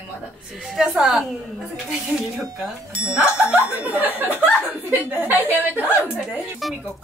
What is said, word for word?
まだ。じゃあさ、まず書いてみようか。なんで？絶対やめた。なんで？ひみこ